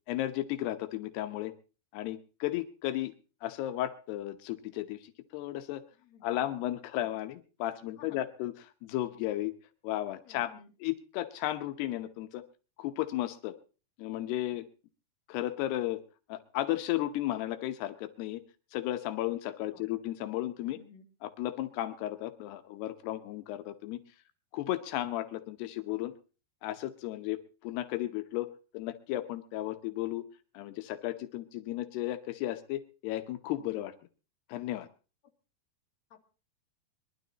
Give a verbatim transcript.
Energetic राहता तुम्ही त्यामुळे आणि कधी-कधी असं वाटतं सुट्टीच्या दिवशी, की थोडंसं अलार्म बंद करावा आणि पाच मिनिटं जास्त झोप घ्यावी. वाह! वाह! हं, छान. हं. इतकं छान रुटीन आहे ना तुमचं. खूपच मस्त. म्हणजे खरं तर अ, आदर्श रुटीन म्हणायला काहीच हरकत नाहीये. सगळं सांभाळून सकाळचे हो. रुटीन सांभाळून तुम्ही हं, हं. आपलं पण काम करतात. वर्क फ्रॉम होम करता तुम्ही. खूपच छान वाटलं तुमच्याशी बोलून. असंच म्हणजे पुन्हा कधी भेटलो तर नक्की आपण त्यावरती बोलू. अ, म्हणजे सकाळची तुमची दिनचर्या कशी असते हे ऐकून खूप बरं वाटलं. धन्यवाद.